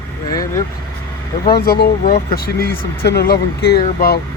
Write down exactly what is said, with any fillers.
And it, it runs a little rough because she needs some tender loving care about